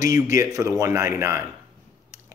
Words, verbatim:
do you get for the one ninety-nine?